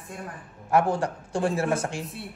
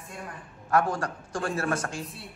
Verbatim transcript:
Sirma. Ah, pupunta. Ito ba Nirma Saki?